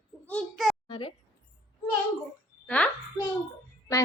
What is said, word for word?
अरे मैंगो हाँ मैंगो